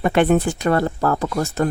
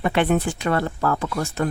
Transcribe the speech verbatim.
మా cousin sister వాళ్ళ పాపకు వస్తుంది.